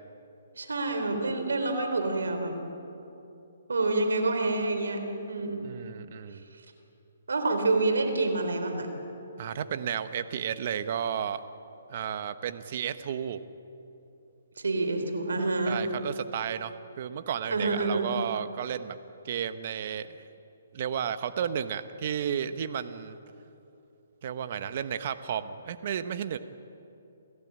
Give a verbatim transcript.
ใช่แบบเล่นเล่นแล้วไม่หนุกเลยอะแบบเออยังไงก็แพ้อย่างเงี้ยอืมอืมอืมแล้วของฟิลมีเล่นเกมอะไรบ้างอะอ่าถ้าเป็นแนว เอฟ พี เอส เลยก็อ่าเป็น ซี เอส ทู ซีเอสทูอ่าฮะใช่ Counter Strike เนาะคือเมื่อก่อนตอนอ่าเด็กๆอ่ะเราก็ฮะก็เล่นแบบเกมในเรียกว่า Counter หนึ่งอ่ะที่ที่มันเรียกว่าไงนะเล่นในคาบคอมเอ้ยไม่ไม่ใช่หนึ่ง